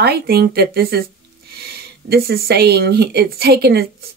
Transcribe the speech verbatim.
I think that this is this is saying it's taken its